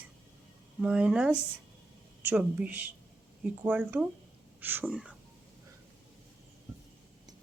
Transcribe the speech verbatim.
Minus চব্বিশ equal to শূন্য।